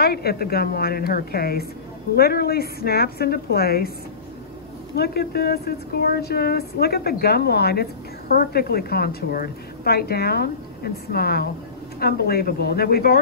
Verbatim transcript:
right at the gum line in her case literally snaps into place. Look at this, it's gorgeous. Look at the gum line, it's perfectly contoured. Bite down and smile. Unbelievable. Now we've already